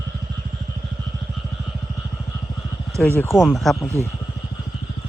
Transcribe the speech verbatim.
เจอเจอโค้มนะครับเมื่อกี้